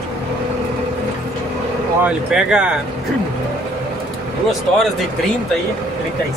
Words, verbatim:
Ó, ele pega duas horas de trinta aí, trinta e